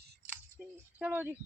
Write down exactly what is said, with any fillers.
ਤੇ ਚਲੋ ਜੀ